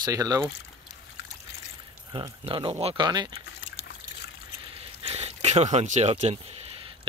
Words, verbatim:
Say hello. Huh? No, don't walk on it. Come on, Shelton.